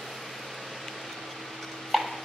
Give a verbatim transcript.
(no speech)